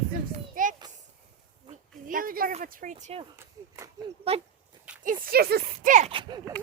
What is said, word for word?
some sticks. That's part of a tree too. But it's just a stick.